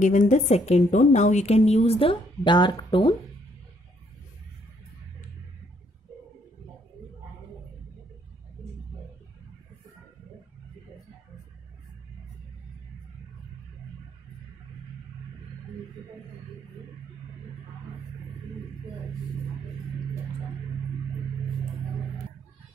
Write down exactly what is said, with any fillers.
given the second tone. Now you can use the dark tone.